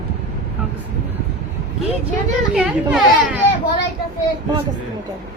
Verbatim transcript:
কি ছেলে কেন বলাইতাছে তোমার কাছে